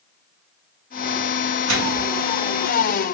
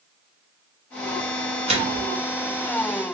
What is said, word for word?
(no speech)